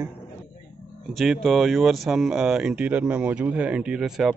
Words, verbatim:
जी। तो व्यूअर्स हम इंटीरियर में मौजूद है। इंटीरियर से आप